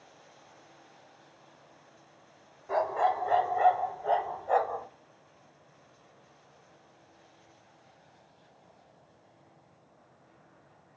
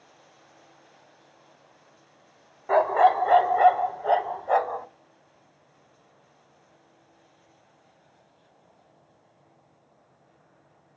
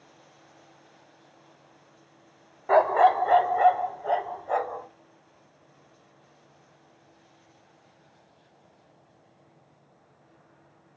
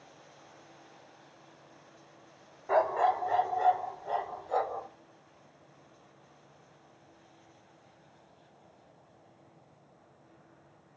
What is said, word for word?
(no speech)